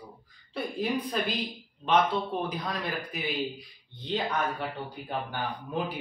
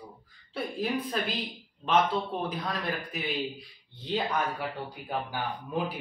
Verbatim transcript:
तो इन सभी बातों को ध्यान में रखते हुए ये आज का टॉपिक अपना मोटिव